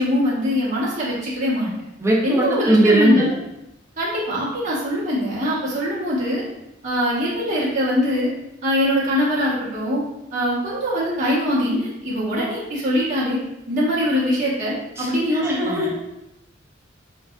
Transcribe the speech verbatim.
எதுவும் வந்து என் மனசுல வச்சுக்கவே மாட்டேன். வெற்றி எந்த மட்டும் ஒரு கொஞ்சம் விஷயம் இரண்டு. வந்தாலும் கண்டிப்பா. அப்படி நான் சொல்லுவேங்க. அப்ப சொல்லும்போது, அ எதிர்ல இருக்க வந்து அ என்னோட கணவரா இருக்கட்டும், அ கொஞ்சம் வந்து தயங்குவாங்க. "என்ன இவ உடனே இப்படி சொல்லிட்டாளே! இந்த மாரி ஒரு விஷயத்த" அப்படின்னு யோசிப்பாங்க.